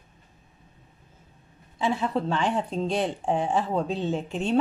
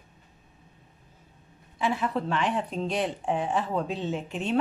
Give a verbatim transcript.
انا هاخد معاها فنجان قهوه بالكريمه.